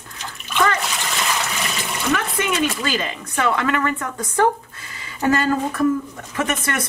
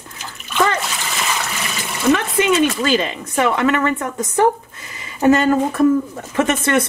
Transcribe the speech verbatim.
but I'm not seeing any bleeding. So I'm going to rinse out the soap, and then we'll come put this through the